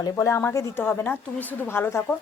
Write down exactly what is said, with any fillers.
বলে আমাকে দিতে হবে না, তুমি শুধু ভালো থাকো।